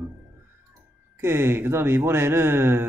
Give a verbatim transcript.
오케이. 그 다음에 이번에는